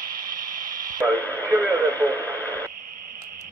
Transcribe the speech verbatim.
Cheerio, therefore.